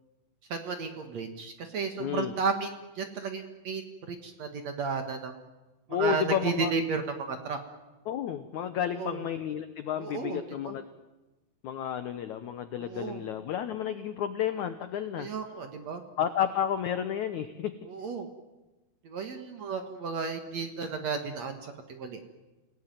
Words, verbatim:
San Juanico Bridge. Kasi sobrang Hmm. dami diyan talaga yung main bridge na dinadaanan ng mga Oo, 'di ba mga nagde-deliver ng mga truck. Oo, mga galing pang Oo. Maynila 'di ba ang Oo, bibigat 'di ng ba? mga mga ano nila, mga dala-dala Oo. nila. Wala naman nagiging problema, ang tagal na. Kaya nga 'di ba? Bata pa ako meron na 'yan, eh. Oo. 'Di ba yun yung mga kumbaga hindi talaga dinaan sa katiwalian.